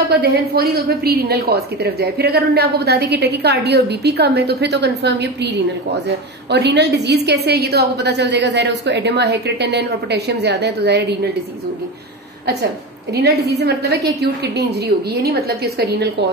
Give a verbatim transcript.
आपका दहन फौरी तौर पे प्री रीनल कॉज की तरफ जाए। फिर अगर उन्होंने आपको बता दिया कि टैकीकार्डिया और बीपी कम है तो फिर तो कंफर्म ये प्री रीनल कॉज है। और रीनल डिजीज कैसे है ये तो आपको पता चल जाएगा, जाहिर है उसको एडेमा है, क्रिएटिनिन और पोटेशियम ज्यादा है तो जाहिर रीनल डिजीज होगी। अच्छा, रीनल डिजीज से मतलब है कि एक्यूट किडनी इंजरी होगी, ये नहीं मतलब कि उसका रीनल कॉज